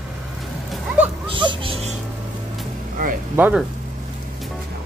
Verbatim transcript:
All right. Bugger.